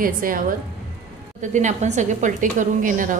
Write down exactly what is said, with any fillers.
घ्यायचं यावर पद्धतीने आपण सगळे पलटी करून घेणार आहोत।